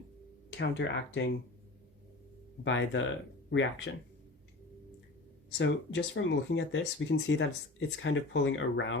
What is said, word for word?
counteracting by the reaction. So just from looking at this, we can see that it's, it's kind of pulling around